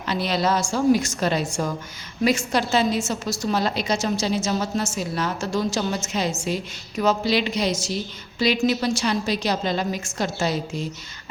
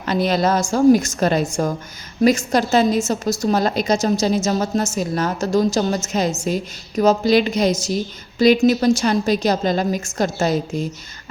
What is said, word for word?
आणि याला असं मिक्स करायचं. मिक्स करताना सपोज तुम्हाला एका चमच्याने जमत नसेल ना तर दोन चम्मच घ्यायचे किंवा प्लेट घ्यायची. प्लेटनी पण छानपैकी आपल्याला मिक्स करता येते.